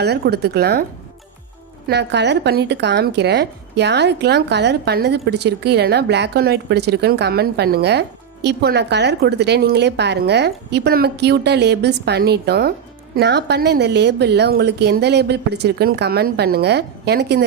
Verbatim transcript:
Colour கொடுத்துக்கலாம். நான் colour பண்ணிவிட்டு காமிக்கிறேன். யாருக்கெல்லாம் கலர் பண்ணது பிடிச்சிருக்கு இல்லைனா பிளாக் அண்ட் ஒயிட் பிடிச்சிருக்குன்னு கமெண்ட் பண்ணுங்கள். இப்போ நான் கலர் கொடுத்துட்டேன், நீங்களே பாருங்கள். இப்போ நம்ம க்யூட்டாக லேபிள்ஸ் பண்ணிட்டோம். நான் பண்ண இந்த லேபிளில் உங்களுக்கு எந்த லேபிள் பிடிச்சிருக்குன்னு கமெண்ட் பண்ணுங்கள். எனக்கு இந்த